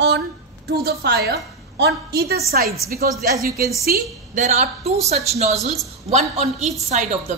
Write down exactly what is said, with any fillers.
on to the fire on either sides, because as you can see there are two such nozzles, one on each side of the